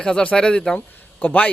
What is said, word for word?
এক হাজার সাইরা দিতাম ভাই